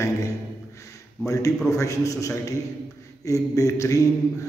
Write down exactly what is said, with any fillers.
आएंगे। Multi profession society एक बेहतरीन